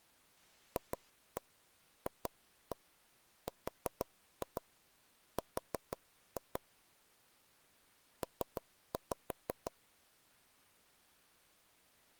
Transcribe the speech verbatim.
(no speech)